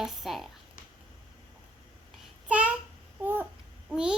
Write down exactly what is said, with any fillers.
했어요. 자, 우, 위